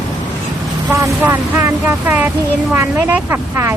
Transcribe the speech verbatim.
ก่อนก่อนทานกาแฟ ที อิน วัน ไม่ได้ขับถ่าย